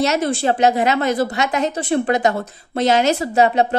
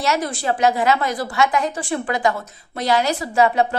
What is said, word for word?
या दिवशी आपल्या घरामध्ये जो भात आहे तो शिंपडत आहोत. मग याने सुद्धा आपला